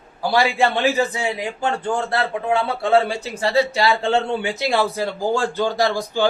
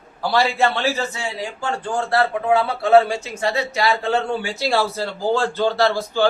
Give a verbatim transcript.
અમારી ત્યાં મળી જશે ને એ પણ જોરદાર પટોળામાં કલર મેચિંગ સાથે ચાર કલર નું મેચિંગ આવશે ને બહુ જ જોરદાર વસ્તુ